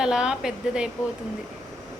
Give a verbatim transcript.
అలా పెద్దదైపోతుంది.